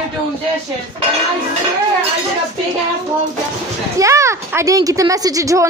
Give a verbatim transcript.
doing dishes, and I swear I did a big ass load yesterday. Yeah, I didn't get the message until